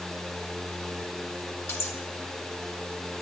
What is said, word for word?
(no speech)